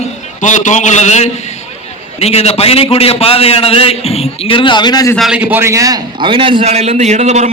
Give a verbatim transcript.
துவங்குள்ளது. நீங்க இந்த பயணிக்கூடிய பாதையானது இங்கிருந்து அவினாசி சாலைக்கு போறீங்க. அவினாசி சாலையிலிருந்து இடதுபுறம்